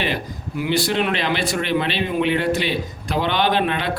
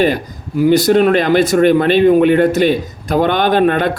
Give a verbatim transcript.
மிஸ்ரனுடைய அமைச்சருடைய மனைவி உங்களிடத்திலே தவறாக நடக்க